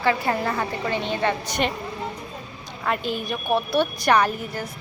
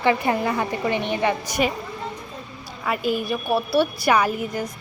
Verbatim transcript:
কার খেলনা হাতে করে নিয়ে যাচ্ছে আর এই যে কত চালি জাস্ট